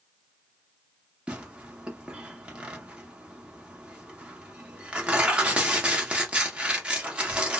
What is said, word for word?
(no speech)